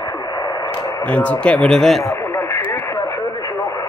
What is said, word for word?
And to get rid of it,